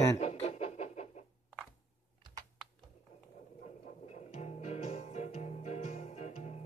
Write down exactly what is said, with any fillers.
مكانك.